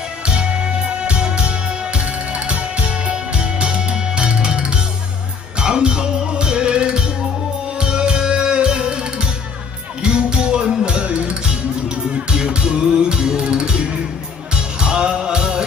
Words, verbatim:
(no speech)